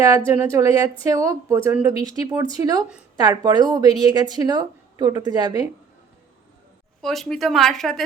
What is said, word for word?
যাওয়ার জন্য চলে যাচ্ছে ও। প্রচণ্ড বৃষ্টি পড়ছিল, তারপরেও ও বেরিয়ে গেছিলো টোটোতে যাবে। অস্মিতা মার সাথে